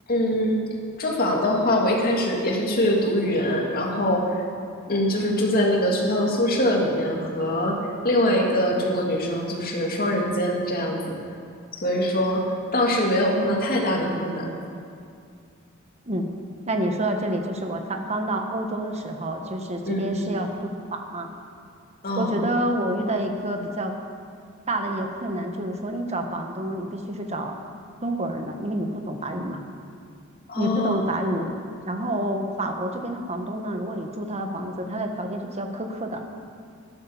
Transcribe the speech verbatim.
嗯，住房的话，我一开始也是去读语言，然后嗯，就是住在那个学校的宿舍里面，和另外一个中国女生就是双人间这样子，所以说倒是没有碰到太大的困难。嗯，那你说到这里，就是我刚刚到欧洲的时候，就是这边是要租房嘛。我觉得哦，我遇到一个比较大的一个困难，就是说你找房东，你必须是找中国人的，因为你不懂法语嘛。你不懂法语，哦，然后法国这边的房东呢，如果你住他的房子，他的条件是比较苛刻的，